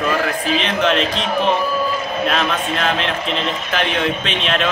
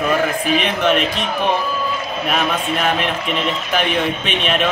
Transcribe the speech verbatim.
Recibiendo al equipo, nada más y nada menos que en el estadio de Peñarol.